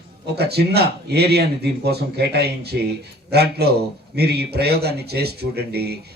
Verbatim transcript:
ఒక చిన్న ఏరియాని దీనికోసం కేటాయించి దాంట్లో మీరు ఈ ప్రయోగాన్ని చేసి చూడండి.